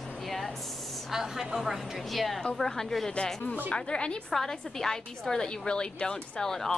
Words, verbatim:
Yes. Uh, over a hundred. Yeah. Over a hundred a day. Mm. Are there any products at the I B store that you really don't sell at all?